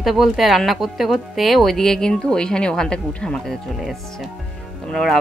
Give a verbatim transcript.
বলতে বলতে রান্না করতে করতে ওইদিকে কিন্তু ওইখানে ওখান থেকে উঠে আমার কাছে চলে এসছে। তোমরা ওর